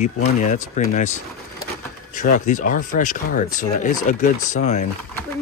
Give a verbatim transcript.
Deep one, yeah, that's a pretty nice truck. These are fresh cards, so that is a good sign.